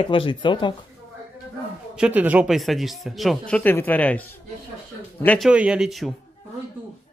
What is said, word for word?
Як ложиться? Отак. Чого ти жопою садишся? Що? Що ти витворяєш? Для чого я лечу? Пройду.